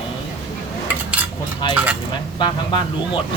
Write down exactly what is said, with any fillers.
คนไทยอ่ะเห็นไหมป้าข้างบ้านรู้หมด